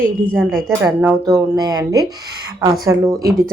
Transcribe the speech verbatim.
ఈ డిజైన్లు అయితే రన్ అవుతూ ఉన్నాయండి. అసలు ఈ డిజైన్